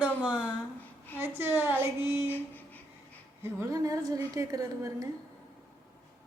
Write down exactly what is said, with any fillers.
அம்மா ஆச்சு அழகி எவ்வளோ நேரம் சொல்லிகிட்டே இருக்கிறாரு பாருங்க.